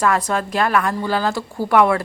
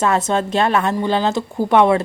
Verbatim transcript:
चा आस्वाद घ्या. लहान मुलांना तो खूप आवडतो.